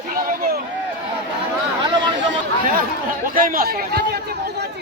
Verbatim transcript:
ভালো মানুষ